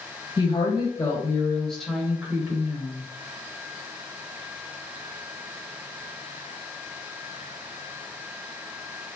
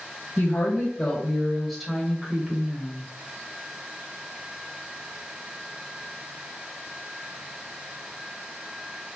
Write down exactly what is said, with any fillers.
He hardly felt Muriel's tiny creeping hand.